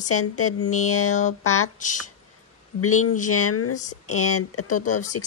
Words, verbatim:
scented nail patch, bling gems, and a total of six